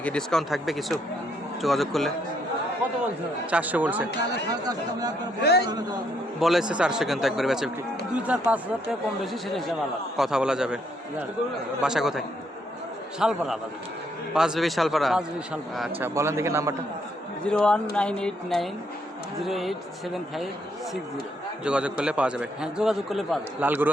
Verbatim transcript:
কি ডিসকাউন্ট থাকবে কিছু যোগাযোগ করলে? কত বলছে? চারশো বলছে, বলেছে চারশো, কিন্তু একবার বেচে বিক্রি দুই চার পাঁচ হাজার টাকা কম বেশি সেটা হিসাবে কথা বলা যাবে। বাসা কোথায়? শালপাড়া, পাঁচ বিবি শালপাড়া। আচ্ছা বলেন দেখি নাম্বারটা। Zero one nine eight nine zero eight seven five six zero. যোগাযোগ করলে পাওয়া যাবে? হ্যাঁ যোগাযোগ করলে পাওয়া যাবে। লাল গরু